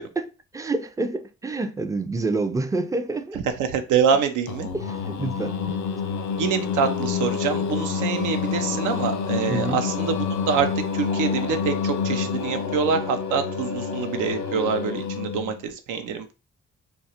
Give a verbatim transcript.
Hadi güzel oldu. Devam edeyim mi? Lütfen. Yine bir tatlı soracağım. Bunu sevmeyebilirsin ama Hı e, hı. aslında bunun da artık Türkiye'de bile pek çok çeşidini yapıyorlar. Hatta tuzlusunu bile yapıyorlar böyle içinde domates, peynirim